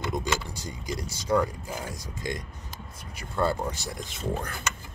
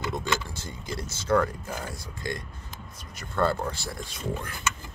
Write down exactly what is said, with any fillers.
a little bit until you get it started, guys, okay? That's what your pry bar set is for.